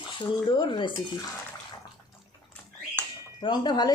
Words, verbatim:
সুন্দর রেসিপি। রংটা ভালো